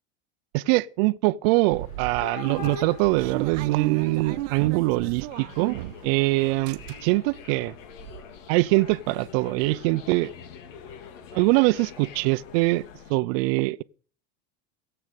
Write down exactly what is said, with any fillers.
Es que un poco ah, lo, lo trato de ver desde un ángulo holístico. Eh, siento que hay gente para todo y hay gente. ¿Alguna vez escuchaste sobre